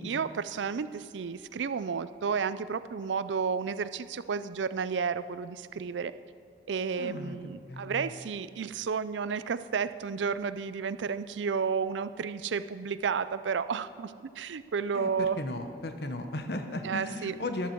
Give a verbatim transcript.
Io personalmente sì, scrivo molto, è anche proprio un modo un esercizio quasi giornaliero quello di scrivere. Ah, che Ehm, avrei bello. sì il sogno nel cassetto un giorno di diventare anch'io un'autrice pubblicata, però Eh, perché quello no, perché no? eh sì. Oggi an